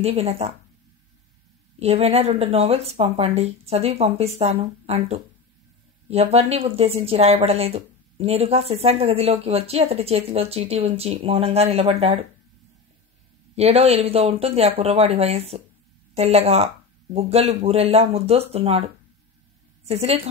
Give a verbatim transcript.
అంది వినత. ఏవైనా రెండు నోవెల్స్ పంపండి, చదివి పంపిస్తాను అంటూ. ఎవరిని ఉద్దేశించి రాయబడలేదు. నేరుగా శశాంక గదిలోకి వచ్చి అతడి చేతిలో చీటీ ఉంచి మౌనంగా నిలబడ్డాడు. ఏడో ఎనిమిదో ఉంటుంది ఆ కుర్రవాడి వయస్సు. తెల్లగా బుగ్గలు బూరెల్లా ముద్దొస్తున్నాడు. శశిరేఖ